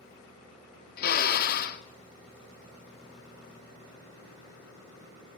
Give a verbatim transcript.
(no speech)